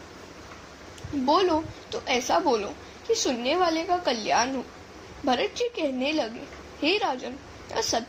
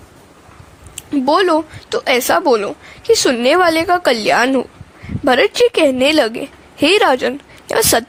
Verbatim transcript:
बोलो तो ऐसा बोलो कि सुनने वाले का कल्याण हो। भरत जी कहने लगे, हे राजन, यह सत्य